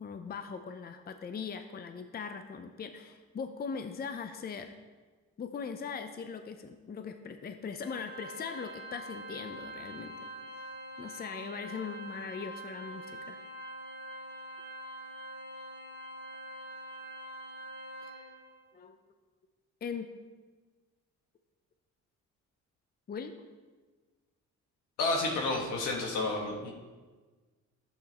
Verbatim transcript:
con los bajos, con las baterías, con las guitarras, con el piano. Vos comenzás a hacer, vos comenzás a decir lo que, lo que expresa, bueno, a expresar lo que estás sintiendo realmente. No sé, a mí me parece maravilloso la música. En... ¿Will? Ah, sí, perdón, lo siento, estaba...